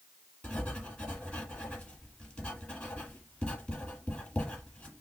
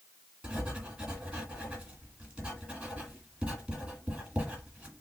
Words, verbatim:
(no speech)